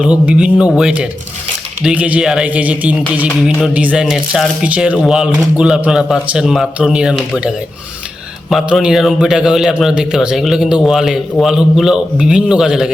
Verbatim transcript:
হোক বিভিন্ন ওয়েটের দুই কেজি আড়াই কেজি তিন কেজি বিভিন্ন ডিজাইনের চার পিচের ওয়াল হুকগুলো আপনারা পাচ্ছেন মাত্র নিরানব্বই টাকায়। মাত্র নিরানব্বই টাকা হলে আপনারা দেখতে পাচ্ছেন এগুলো কিন্তু ওয়ালে ওয়াল হুকগুলো বিভিন্ন কাজে লাগে।